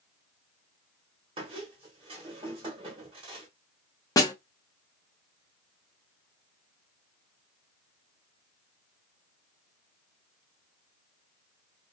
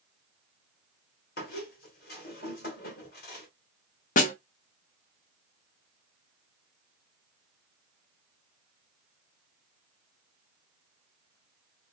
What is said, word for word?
(no speech)